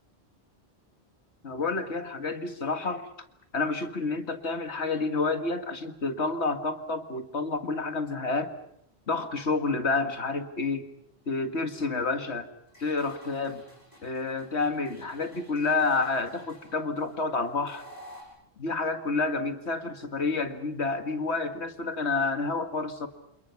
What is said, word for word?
انا بقول لك ايه الحاجات دي الصراحه. انا بشوف ان انت بتعمل الحاجه دي الهوايه ديت عشان تطلع طاقتك وتطلع كل حاجه مزهقاك، ضغط شغل بقى مش عارف ايه. ت- ترسم يا باشا، تقرا كتاب، آه، تعمل الحاجات دي كلها، تاخد كتاب وتروح تقعد على البحر. دي حاجات كلها جميله. تسافر سفريه جديده، دي هوايه. في ناس تقول لك انا انا هاوي حوار السفر.